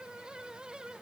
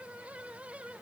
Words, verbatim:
(no speech)